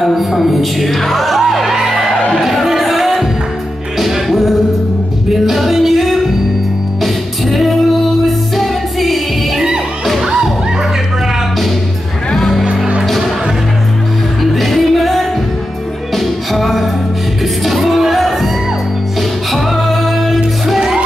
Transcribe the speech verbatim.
From your tree. We'll be loving you till we're seventeen. Work it, Brad. Baby, my heart could still